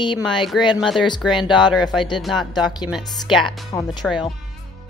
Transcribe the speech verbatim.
My grandmother's granddaughter if I did not document scat on the trail.